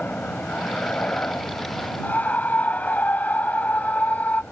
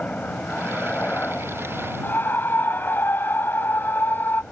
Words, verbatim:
(no speech)